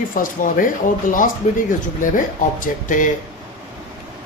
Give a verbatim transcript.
first verb or the last meaning is to be object.